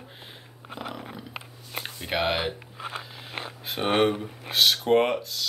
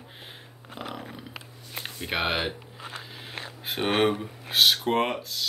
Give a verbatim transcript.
Um, we got some squats.